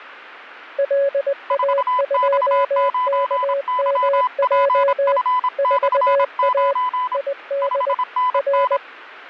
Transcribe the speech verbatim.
(no speech)